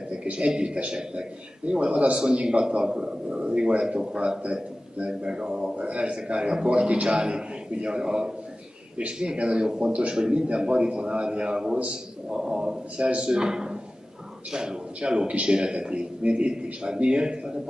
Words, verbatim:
és együtteseknek. Jó, Adaszonyingatag, Rigoletto meg a Herzegária, a Corticciani, ugye a, és még nagyon fontos, hogy minden bariton áriához a, a szerző cselló, cselló kísérletet írt, mint itt is. Hát miért?